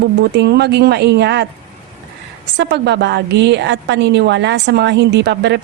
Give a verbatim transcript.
bubuting maging maingat sa pagbabahagi at paniniwala sa mga hindi pa